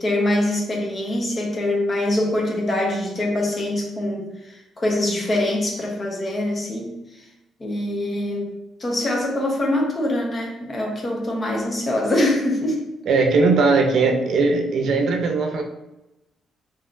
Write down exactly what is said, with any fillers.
ter mais experiência, ter mais oportunidade de ter pacientes com coisas diferentes para fazer, assim. E tô ansiosa pela formatura, né? É o que eu tô mais ansiosa. É, quem não tá, né? Quem é- ele, ele já entra pensando na